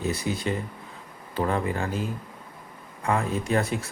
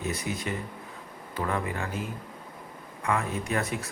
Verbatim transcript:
એસી છે. ધોળાવીરાની આ ઐતિહાસિક